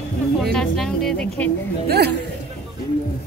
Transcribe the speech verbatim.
photo देखे